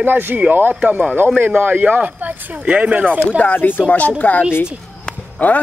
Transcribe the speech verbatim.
Na agiota, mano. Olha o menor aí, ó. E aí, menor, cuidado, hein? Tô machucado, hein? Hã?